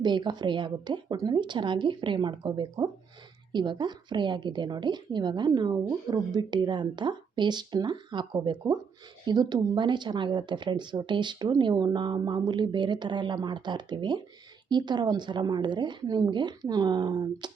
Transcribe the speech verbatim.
ಬೇಗ ಫ್ರೈ ಆಗುತ್ತೆ. ಒಟ್ಟಿನಲ್ಲಿ ಚೆನ್ನಾಗಿ ಫ್ರೈ ಮಾಡ್ಕೋಬೇಕು. ಇವಾಗ ಫ್ರೈ ಆಗಿದೆ ನೋಡಿ. ಇವಾಗ ನಾವು ರುಬ್ಬಿಟ್ಟಿರೋ ಅಂಥ ಪೇಸ್ಟನ್ನ ಹಾಕ್ಕೋಬೇಕು. ಇದು ತುಂಬಾ ಚೆನ್ನಾಗಿರುತ್ತೆ ಫ್ರೆಂಡ್ಸು ಟೇಸ್ಟು. ನೀವು ನಾ ಮಾಮೂಲಿ ಬೇರೆ ಥರ ಎಲ್ಲ ಮಾಡ್ತಾಯಿರ್ತೀವಿ, ಈ ಥರ ಒಂದು ಸಲ ಮಾಡಿದ್ರೆ ನಿಮಗೆ